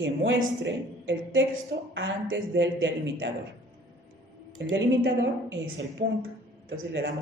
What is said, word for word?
que muestre el texto antes del delimitador. El delimitador es el punto. Entonces le damos